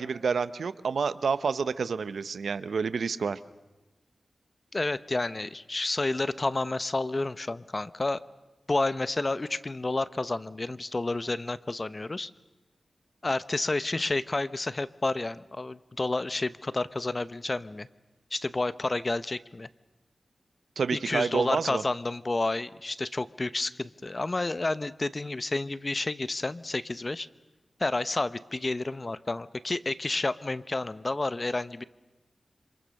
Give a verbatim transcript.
bir garanti yok ama daha fazla da kazanabilirsin yani. Böyle bir risk var. Evet yani sayıları tamamen sallıyorum şu an kanka. Bu ay mesela üç bin dolar kazandım diyelim. Biz dolar üzerinden kazanıyoruz. Ertesi ay için şey kaygısı hep var yani. Abi, dolar şey bu kadar kazanabileceğim mi? İşte bu ay para gelecek mi? Tabii ki iki yüz dolar kazandım mı? Bu ay. İşte çok büyük sıkıntı. Ama yani dediğin gibi senin gibi bir işe girsen sekiz beş her ay sabit bir gelirim var kanka. Ki ek iş yapma imkanın da var. Herhangi bir